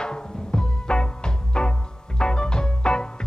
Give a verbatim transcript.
(no speech)